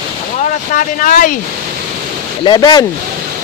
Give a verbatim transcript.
Ang oras natin ay eleven